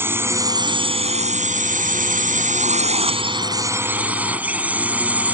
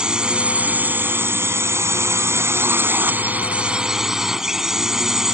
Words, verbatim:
(no speech)